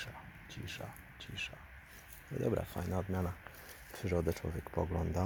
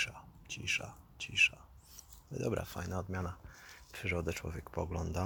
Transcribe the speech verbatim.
Cisza, cisza, cisza. No dobra, fajna odmiana przyrody, człowiek poogląda.